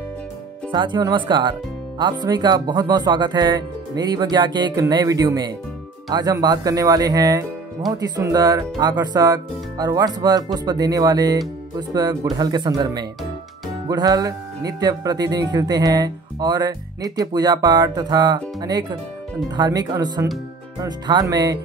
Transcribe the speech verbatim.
साथियों नमस्कार, आप सभी का बहुत बहुत स्वागत है मेरी बगिया के एक नए वीडियो में। आज हम बात करने वाले हैं बहुत ही सुंदर, आकर्षक और वर्ष भर पुष्प देने वाले पुष्प गुड़हल के संदर्भ में। गुड़हल नित्य प्रतिदिन खिलते हैं और नित्य पूजा पाठ तथा अनेक धार्मिक अनुष्ठान में